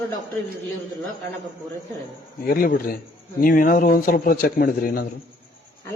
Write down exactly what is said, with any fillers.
Doctor ಇರ್ಲಿರುದಿಲ್ಲ ಕಣ್ಣ ಬರ್ಕೋರ ಅಂತ ಹೇಳಿದ್ರು. ಇರ್ಲಿ ಬಿಡ್ರಿ, ನೀವ್ ಏನಾದ್ರು ಒಂದ್ ಸ್ವಲ್ಪ ಚೆಕ್ ಮಾಡಿದ್ರಿ ಏನಾದ್ರು?